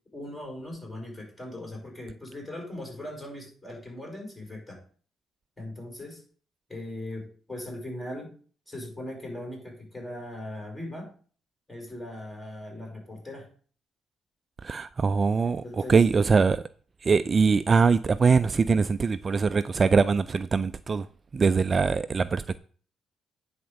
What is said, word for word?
uno a uno se van infectando, o sea, porque pues literal como si fueran zombies, al que muerden se infectan. Entonces, eh, pues al final se supone que la única que queda viva es la, la reportera. Oh, ok, Entonces, o sea, eh, y, ah, y- ah, bueno, sí tiene sentido y por eso, rec- o sea, graban absolutamente todo desde la, la perspectiva.